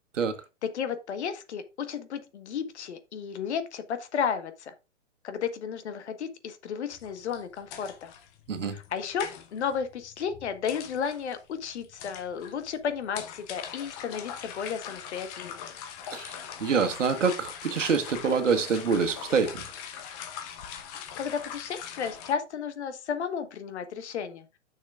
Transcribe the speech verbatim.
Так. Такие вот поездки учат быть гибче и легче подстраиваться, когда тебе нужно выходить из привычной зоны комфорта. Мгм. А еще новые впечатления дают желание учиться, лучше понимать себя и становиться более самостоятельным. Ясно. А как путешествия помогают стать более самостоятельным? Когда путешествуешь, часто нужно самому принимать решения.